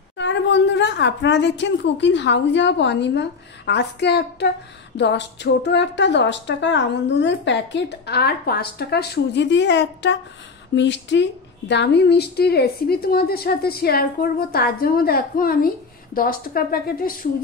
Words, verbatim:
नमस्कार बंधुरा आपनारा देखছেন कुकिंग हाउस অফ অনিমা। আজকে একটা দশ ছোট একটা দশ টাকার আমন্ড দুধের প্যাকেট আর পাঁচ টাকার সুজি দিয়ে একটা মিষ্টি দামি মিষ্টি রেসিপি তোমাদের সাথে শেয়ার করব। তার জন্য দেখো আমি দশ টাকার প্যাকেটের সুজি